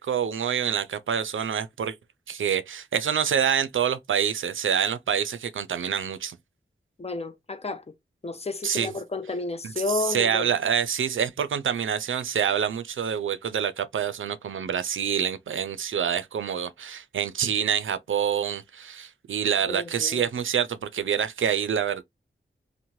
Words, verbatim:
con un hoyo en la capa de ozono es porque eso no se da en todos los países, se da en los países que contaminan mucho. Bueno, acá, pues, no sé si será Sí, por contaminación se o por... habla, eh, sí, es por contaminación, se habla mucho de huecos de la capa de ozono como en Brasil, en, en ciudades como en China y Japón, y la verdad que sí es muy cierto porque vieras que ahí la verdad